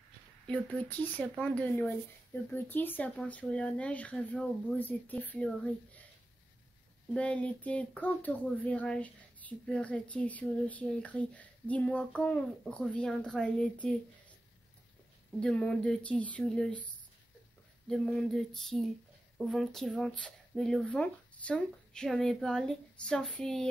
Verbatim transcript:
Le petit sapin de Noël. Le petit sapin sous la neige rêvait aux beaux étés fleuris. Bel été, quand te reverrai-je, soupirait-il sous le ciel gris. Dis-moi quand reviendra l'été, demande-t-il sous le demande-t-il au vent qui vente. Mais le vent, sans jamais parler, s'enfuit.